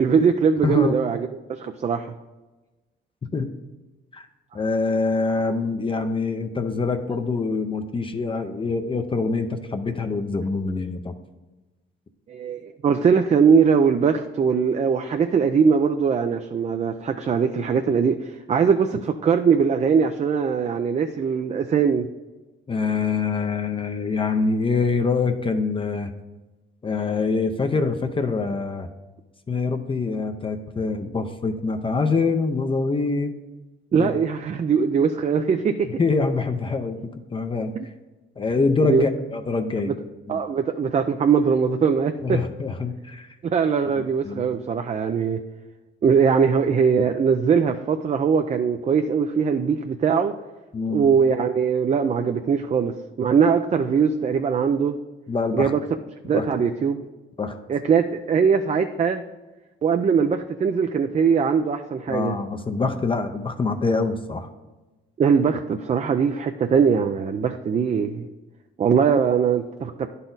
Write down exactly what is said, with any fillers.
الفيديو كليب جامد قوي، عجبني فشخ بصراحه. آم، يعني انت بالنسبه لك برضو ما قلتيش ايه ايه إيه اكتر اغنيه انت حبيتها لويجز عموما يعني طبعا. قلت لك أميرة والبخت وال- والحاجات القديمة برضو، يعني عشان ما اضحكش عليك الحاجات القديمة. عايزك بس تفكرني بالأغاني عشان أنا يعني ناسي الأسامي. آه يعني ايه رايك كان آه فاكر فاكر آه اسمها إيه يا ربي آه بتاعت بفتنا تعاشر المظابيط لا دي. يا دي دي وسخة أوي دي. يا عم بحبها كنت بحبها. آه، دورك دي جاي آه، دورك جاي. بت... آه بت... بتاعت محمد رمضان. لا لا لا، دي وسخة أوي بصراحة يعني. يعني هو- هي نزلها في فترة هو كان كويس قوي فيها البيك بتاعه، ويعني لا ما عجبتنيش خالص مع انها اكتر فيوز تقريبا عنده، لا جايب البخت. اكتر مشاهدات البخت على اليوتيوب. البخت تلاقي هي ساعتها وقبل ما البخت تنزل كانت هي عنده احسن حاجة. اه بس البخت، لا البخت معديه قوي الصراحه. البخت بصراحة دي في حتة تانية، البخت دي والله انا أنت فكرت